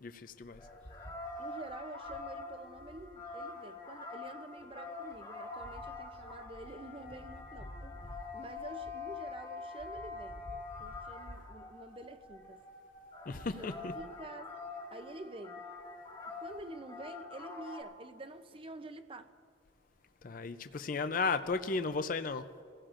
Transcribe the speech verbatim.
Difícil demais. No geral, eu chamo ele pelo nome, ele, ele vem. Quando, ele anda meio bravo comigo. Atualmente eu tenho chamado ele, ele não vem muito não. Mas eu, no geral, eu chamo, ele vem. Eu chamo, o nome dele é Quincas. Quincas, aí ele vem. Quando ele não vem, ele mia, ele denuncia onde ele tá. Tá, aí tipo assim, ah, tô aqui, não vou sair não.